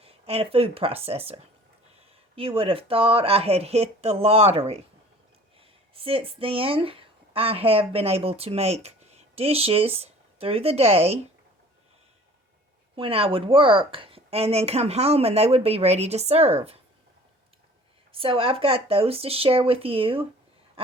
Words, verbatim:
and a food processor. You would have thought I had hit the lottery. Since then, I have been able to make dishes through the day when I would work and then come home and they would be ready to serve. So I've got those to share with you.